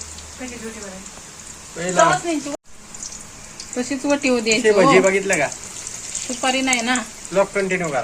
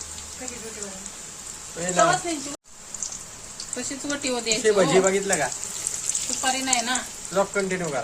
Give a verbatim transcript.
तशीच वटी द्यायची. भजी बघितलं का? सुपारी नाही ना. ब्लॉग कंटिन्यू करा.